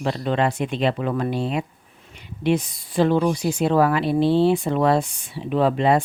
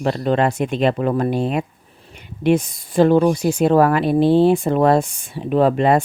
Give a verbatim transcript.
berdurasi tiga puluh menit. Di seluruh sisi ruangan ini seluas dua belas